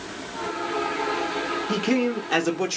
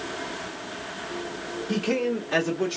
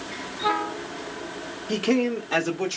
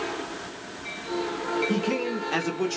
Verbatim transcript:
He came as a butcher.